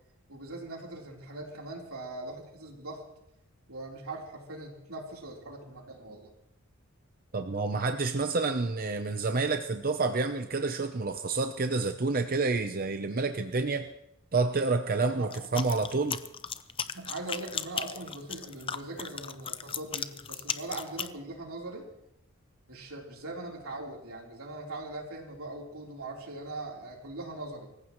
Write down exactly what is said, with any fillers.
وبالذات انها فتره امتحانات كمان، فالواحد حاسس بضغط ومش عارف حرفيا يتنفس ولا يتحرك من مكانه والله. طب ما هو محدش مثلا من زمايلك في الدفعة بيعمل كده شوية ملخصات كده زتونة كده زي يلم لك الدنيا، تقعد تقرا الكلام وتفهمه على طول؟ عايز اقول لك ان انا اصلا مش بذاكر مش بذاكر غير الملخصات دي، بس المواد عندنا كلها نظري، مش مش زي ما انا متعود، يعني زي ما انا متعود على فهم بقى وكود وما اعرفش ايه، انا كلها نظري.